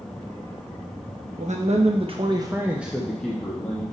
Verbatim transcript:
Well, then lend them the twenty francs, said the keeper.